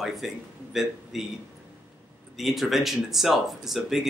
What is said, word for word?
I think that the, the intervention itself is a big